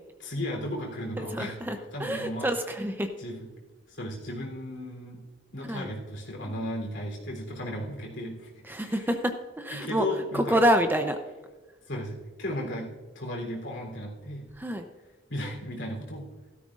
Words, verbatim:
次はどこが来るのか分かんないまま確かに自そうです自分のターゲットとしてる穴に対してずっとカメラを向けてけもうここだみたいな。そうですけどなんか隣でポーンってなって、はい、みたいみたいなことを